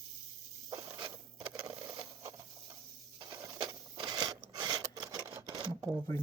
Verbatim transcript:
Cover